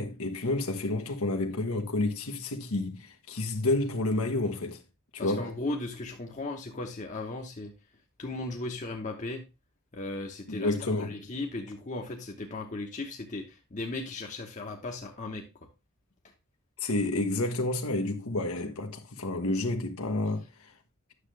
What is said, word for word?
Et puis même, ça fait longtemps qu'on n'avait pas eu un collectif, tu sais, qui, qui se donne pour le maillot, en fait. Tu Parce vois? qu'en gros, de ce que je comprends, c'est quoi? C'est avant, c'est tout le monde jouait sur Mbappé. euh, c'était la star de Exactement. l'équipe. Et du coup, en fait, c'était pas un collectif. C'était des mecs qui cherchaient à faire la passe à un mec, quoi. C'est exactement ça. Et du coup, bah, il y avait pas trop... enfin, le jeu était pas,